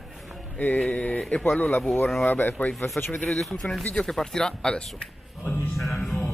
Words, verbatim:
e, e poi lo lavorano. Vabbè, poi vi faccio vedere tutto nel video che partirà adesso. Oggi saranno